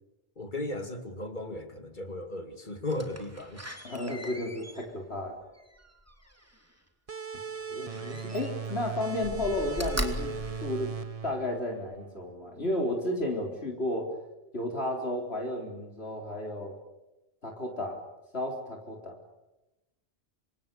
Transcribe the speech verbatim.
我跟你讲，是普通公园可能就会有鳄鱼出没的地方。啊，这个是太可怕了。哎，那方便透露一下你是住大概在哪一州吗？因为我之前有去过犹他州、怀俄明州，还有 Dakota、South Dakota。